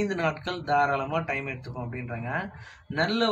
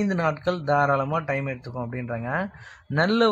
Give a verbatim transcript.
ஐந்து நாட்கள் தாராளமாக டைம் எடுத்துக்கும் அப்படின்றாங்க. நல்ல